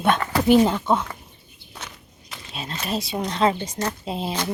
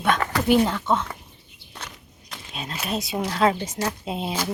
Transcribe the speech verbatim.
Diba? Uwi na ako. Ayan na guys, yung na-harvest natin.